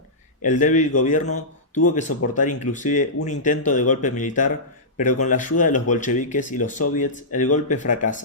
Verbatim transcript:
El débil gobierno tuvo que soportar inclusive un intento de golpe militar, pero con la ayuda de los bolcheviques y los soviets el golpe fracasa.